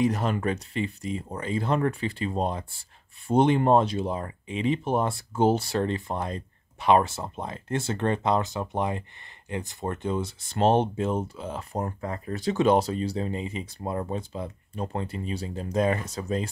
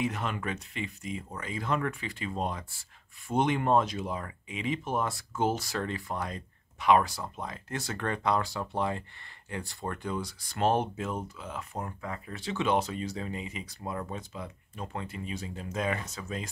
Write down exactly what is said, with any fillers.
eight hundred fifty or eight hundred fifty watts, fully modular, eighty plus gold certified power supply. This is a great power supply. It's for those small build uh, form factors. You could also use them in A T X motherboards, but no point in using them there. It's a waste.